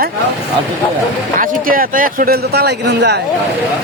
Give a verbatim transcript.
আশি টাকা তো একশো টাকা তো তালাই কিনুন যায়।